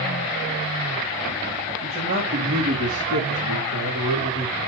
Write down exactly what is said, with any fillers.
It's not the meat of the stick is weak, or it would be